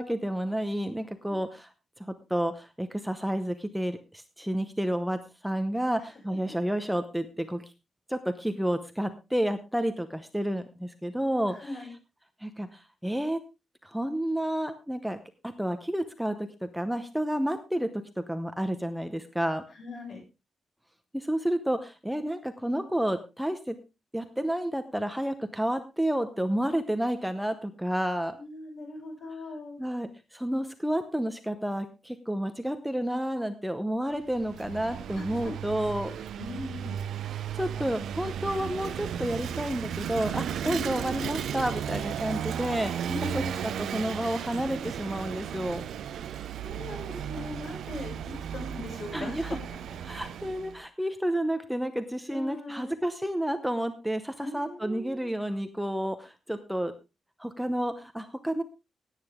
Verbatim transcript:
わけでもない、なんかこう、ちょっとエクササイズ来ているししに来てるおばさんが、ま、よいしょよいしょって言って、こう、きちょっと器具を使ってやったりとかしてるんですけど、はい。なんか、ええ、こんな、なんか、けあとは器具使う時とか、ま、人が待ってる時とかもあるじゃないですか。はい。で、そうすると、え、なんかこの子大してやってないんだったら早く代わってよって思われてないかなとか。ああ、なるほど。はい、そのスクワットの仕方、結構間違ってるななんて思われてんのかなって思うとうん。ちょっと本当はもうちょっとやりたいんだけど、あ、どうぞ終わりましたみたいな感じで、うさささとん。その場を離れてしまうんですよ。そうなんですね。なんていい人なんでしょうか？いや、全然いい人じゃなくて、なんか自信なくて恥ずかしいなと思って、ささうーさっと逃げん。るようにこう、ちょっと他のあ、他の